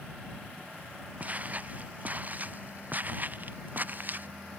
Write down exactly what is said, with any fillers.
(no speech)